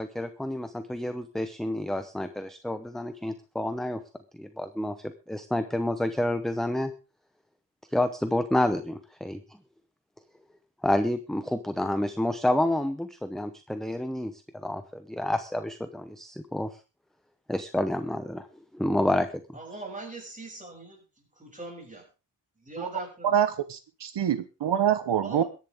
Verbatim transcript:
مذاکره کنیم مثلا تو یه روز بشینی یا اسنایپر اشتباه بزنه که این اتفاقا نیفتاد دیگه. باز مافیا اسنایپر مذاکره رو بزنه دیگه آدز برد نداریم خیلی. ولی خوب بودن همش. مشتبه هم آمبول شدی همچی پلیری نیست بیاد آنفردی عصبی شده اون یه چیزی گفت اشکالی هم نداره. مبارکتون. آقا من یه سی ثانیه کوتاه میگم زیاد نخور. نخور سیکتیر. نخور.